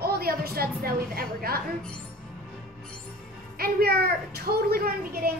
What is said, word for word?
all the other studs that we've ever gotten. And we are totally going to be getting